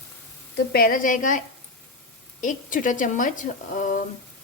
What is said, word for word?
तो पहला जाएगा एक छोटा चम्मच